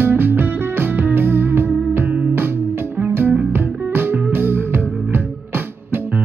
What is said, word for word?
(no speech)